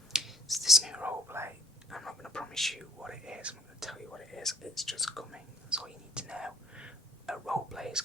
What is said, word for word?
It's this new roleplay. I'm not going to promise you what it is, I'm not going to tell you what it is, it's just coming, that's all you need to know. A roleplay is